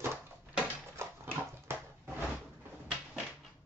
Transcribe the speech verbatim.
(no speech)